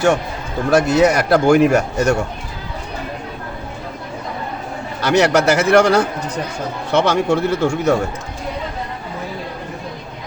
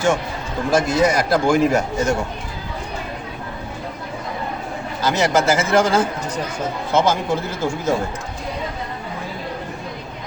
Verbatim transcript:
চো তোমরা গিয়ে একটা বই নিবা, এ দেখো আমি একবার দেখা দিলে হবে না, সব আমি করে দিলে তো অসুবিধা হবে।